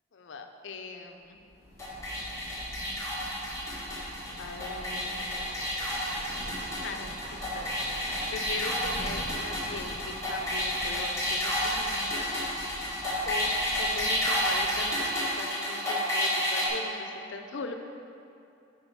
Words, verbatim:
Wow, ehm, al antes, prefiero tener una piel que cambie de color de noche a día o comer un tamal en camiseta en un día de desinflación y me sienta todo lo contrario.